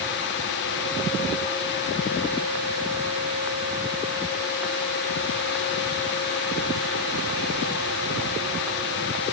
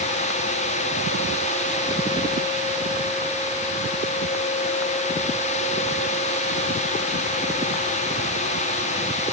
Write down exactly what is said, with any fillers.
(no speech)